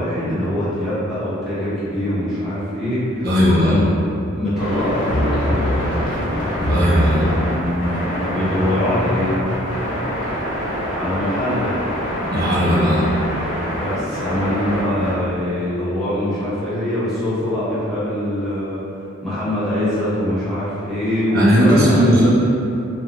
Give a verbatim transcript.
واحد اللي هو دياب بقى وتاجر كبير ومش عارف ايه، ايوه فاهم. وكان مطلعه ايوه ايوه. بيدوروا عليه على محل. محل بقى. بس عمالين بقى يدوروا مش عارف ايه، هي بالصدفة بقى بتقابل محمد عزت ومش عارف ايه، يعني انت وبتاع. اسمه مسلسل